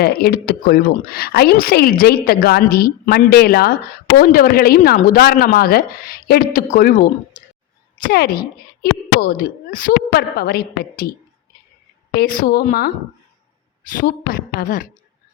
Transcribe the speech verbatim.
எடுத்துக்கொள்வோம். அகிம்சையில் ஜெயித்த காந்தி, மண்டேலா போன்றவர்களையும் நாம் உதாரணமாக எடுத்துக்கொள்வோம். சரி, இப்போது சூப்பர் பவரை பற்றி பேசுவோமா? Super power